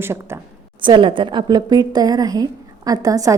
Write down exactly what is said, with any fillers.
शकता। चला तर आपलं पीठ तयार आहे। आता